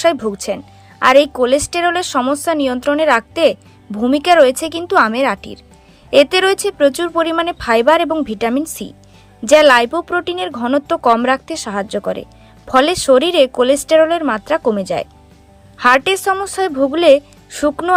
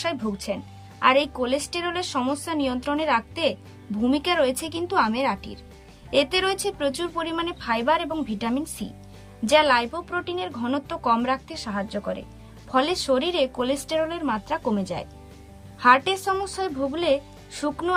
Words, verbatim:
ভুগছেন। আর এই কোলেস্টেরলের সমস্যা নিয়ন্ত্রণে রাখতে ভূমিকা রয়েছে কিন্তু আমের আটির। এতে রয়েছে প্রচুর পরিমাণে ফাইবার এবং ভিটামিন সি, যা লাইপোপ্রোটিনের ঘনত্ব কম রাখতে সাহায্য করে, ফলে শরীরে কোলেস্টেরলের মাত্রা কমে যায়। হার্টের সমস্যায় ভুগলে শুকনো